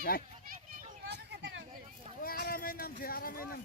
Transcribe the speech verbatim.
আরামের নাম